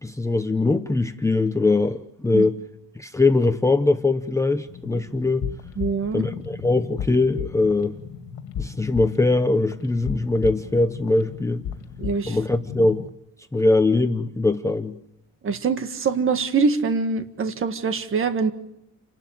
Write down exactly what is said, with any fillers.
bisschen sowas wie Monopoly spielt oder eine extremere Form davon vielleicht in der Schule, Ja. dann merkt man auch, okay, äh, das ist nicht immer fair oder Spiele sind nicht immer ganz fair zum Beispiel. Ja, Aber man ich, kann es ja auch zum realen Leben übertragen. ich denke, es ist auch immer schwierig, wenn, also ich glaube, es wäre schwer, wenn